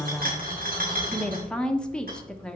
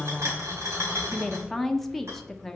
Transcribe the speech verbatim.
He made a fine speech, declared